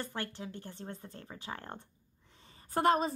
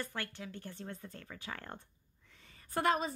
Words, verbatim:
disliked him because he was the favorite child. So that was